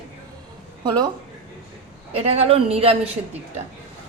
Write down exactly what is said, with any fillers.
হলো। এটা গেল নিরামিষের দিকটা।